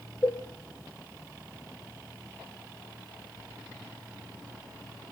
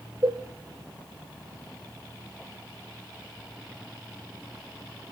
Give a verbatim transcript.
(no speech)